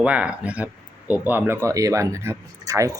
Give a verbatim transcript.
ว่านะครับอบอ้อมแล้วก็เอวันนะครับขาย